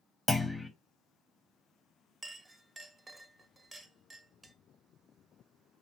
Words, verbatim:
(no speech)